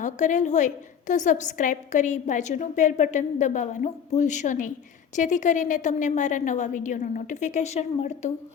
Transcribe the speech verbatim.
ન કરેલ હોય તો સબસ્ક્રાઈબ કરી બાજુનું બેલ બટન દબાવવાનું ભૂલશો નહીં, જેથી કરીને તમને મારા નવા વિડીયોનું નોટિફિકેશન મળતું